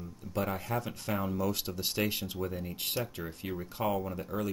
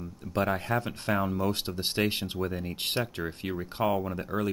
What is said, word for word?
but I haven't found most of the stations within each sector. If you recall, one of the early